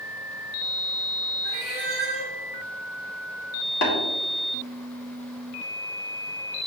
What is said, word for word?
(no speech)